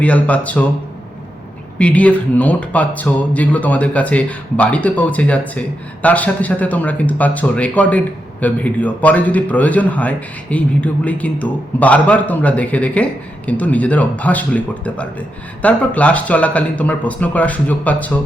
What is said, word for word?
Real পাচ্ছ, PDF note পাচ্ছ যেগুলো তোমাদের কাছে বাড়িতে পৌঁছে যাচ্ছে। তার সাথে সাথে তোমরা কিন্তু পাচ্ছ রেকর্ডেড ভিডিও। পরে যদি প্রয়োজন হয় এই ভিডিওগুলি কিন্তু বারবার তোমরা দেখে দেখে কিন্তু নিজেদের অভ্যাসগুলি করতে পারবে। তারপর ক্লাস চলাকালীন তোমরা প্রশ্ন করার সুযোগ পাচ্ছ।